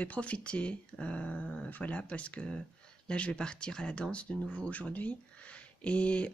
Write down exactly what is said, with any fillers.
vais profiter, euh, voilà, parce que là je vais partir à la danse de nouveau aujourd'hui. Et